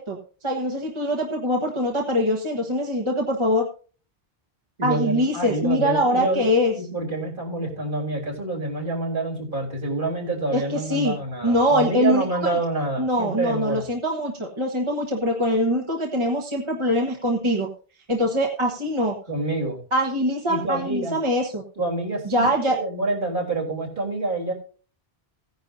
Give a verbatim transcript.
O sea, yo no sé si tú no te preocupas por tu nota, pero yo sí, entonces necesito que por favor Y los demás, ay, agilices, los mira la demás, y hora los- que ¿y es. por qué me están molestando a mí? ¿Acaso los demás ya mandaron su parte? Seguramente Es todavía que no han mandado sí, nada. no, el, el María no ha único con el mandado que- nada, no, siempre no, no, lo demora. siento mucho, lo siento mucho, pero con el único que tenemos siempre problema es contigo. Entonces, así no, Conmigo. Y agiliza, tu amiga, agilízame eso. tu amiga Ya, siempre ya, demora en tardar, pero como es tu amiga, ella